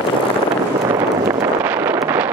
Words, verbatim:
(no speech)